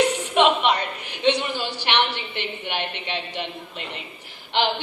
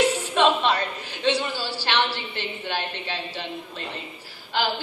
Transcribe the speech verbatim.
so hard. It was one of the most challenging things that I think I've done lately. Uh,